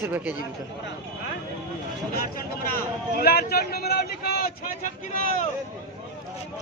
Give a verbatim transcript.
रुपये के जी बिका गुलार चंद डमरा लिखो छह छह किलो।